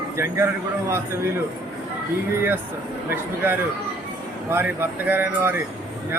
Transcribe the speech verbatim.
జంగారెడ్డిగూడెం వాస్తవ్యులు టీవీఎస్ లక్ష్మి గారు వారి భర్త గారైన వారి